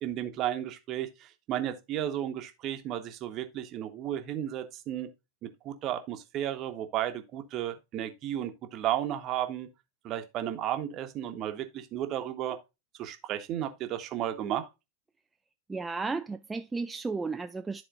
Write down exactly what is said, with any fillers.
in dem kleinen Gespräch. Ich meine jetzt eher so 'n Gespräch, mal sich so wirklich in Ruhe hinsetzen mit guter Atmosphäre, wo beide gute Energie und gute Laune haben, vielleicht bei 'nem Abendessen und mal wirklich nur darüber zu sprechen. Habt ihr das schon mal gemacht? Ja, tatsächlich schon. Also, gesch